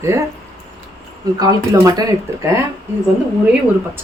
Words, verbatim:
கால் kilo mutton எடுத்துருக்கேன். இதுக்கு வந்து ஒரே ஒரு பச்சை